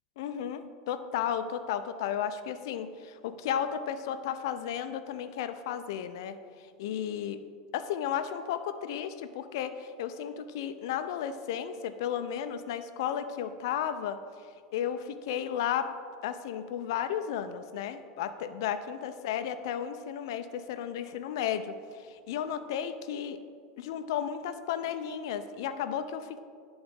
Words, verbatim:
Uhum. Total, total, total. Eu acho que assim, o que a outra pessoa tá fazendo, eu também quero fazer, né? E assim, eu acho um pouco triste, porque eu sinto que na adolescência, pelo menos na escola que eu tava, eu fiquei lá assim por vários anos, né? Até- da quinta série até o ensino médio, terceiro ano do ensino médio. E eu notei que juntou muitas panelinhas e acabou que eu fiquei